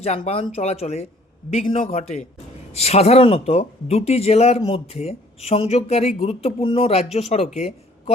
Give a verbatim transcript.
যানবাহন চলাচলে বিঘ্ন ঘটে। সাধারণত দুটি জেলার মধ্যে সংযোগকারী গুরুত্বপূর্ণ রাজ্য সড়কে